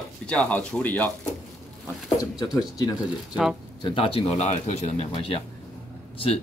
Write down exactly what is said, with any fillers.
比较好处理哦。啊，这叫特尽量特写，就整大镜头拉来特写都没有关系啊。是